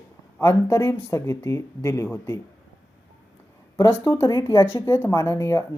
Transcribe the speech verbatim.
अंतरिम स्थगिती दिली होती. प्रस्तुत रीट याचिकेत माननीय